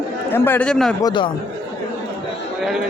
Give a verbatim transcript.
ఏం బయట చెప్పినావు పోతాం